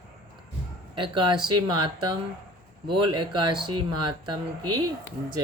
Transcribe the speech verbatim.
एकादशी मातम, बोल एकादशी मातम की जय।